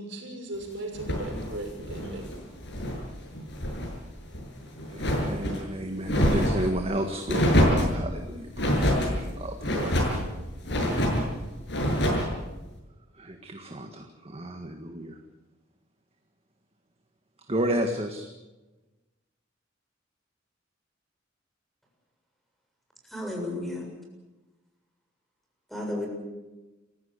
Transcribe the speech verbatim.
In Jesus' mighty name I pray. Amen. Amen. Is anyone else? Hallelujah. Thank you, Father. Hallelujah. Go and ask us. Hallelujah. Father, we